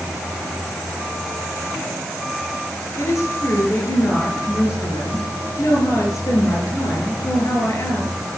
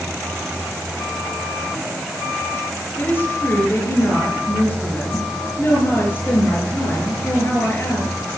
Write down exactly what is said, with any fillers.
It is true they do not, most of them, know how I spend my time, nor how I act.